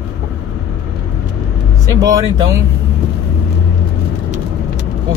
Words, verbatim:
Simbora então